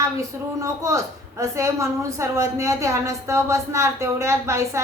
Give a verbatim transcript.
विसरू नकोस असे म्हणून सर्वज्ञ ध्यानस्थ बसणार. तेवढ्यात बाईसाहेब